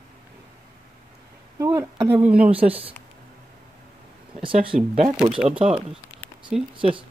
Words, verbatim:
You know what? I never even noticed this. It's actually backwards up top. See? It says